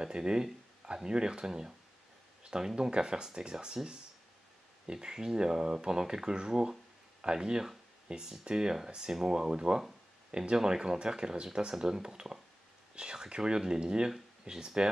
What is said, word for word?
va t'aider à mieux les retenir. Je t'invite donc à faire cet exercice et puis euh, pendant quelques jours à lire et citer euh, ces mots à haute voix et me dire dans les commentaires quel résultat ça donne pour toi. Je serais curieux de les lire et j'espère